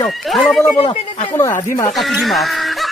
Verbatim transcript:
बोला बोला बोला, aku loh Adi mah, kasih Dimas.